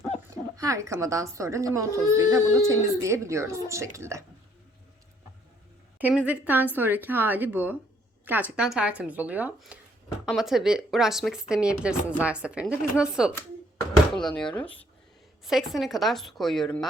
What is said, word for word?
Her yıkamadan sonra limon tozuyla bunu temizleyebiliyoruz bu şekilde. Temizledikten sonraki hali bu. Gerçekten tertemiz oluyor. Ama tabii uğraşmak istemeyebilirsiniz her seferinde. Biz nasıl kullanıyoruz? seksene kadar su koyuyorum ben.